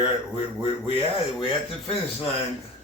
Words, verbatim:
We, we, we, had, we at the finish line.